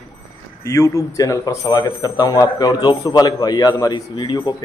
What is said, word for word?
YouTube channel पर स्वागत करता हूं आपका और जॉब वाले भाई आज हमारी इस वीडियो को